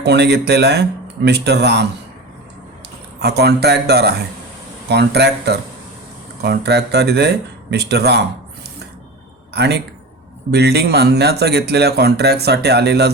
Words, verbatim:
कोणी घेतलेला आहे? मिस्टर राम. हा कॉन्ट्रॅक्टर आहे, कॉन्ट्रॅक्टर कॉन्ट्रॅक्टर इथे मिस्टर राम. आणि बिल्डिंग बांधण्याचा घेतलेल्या कॉन्ट्रॅक्टसाठी आलेला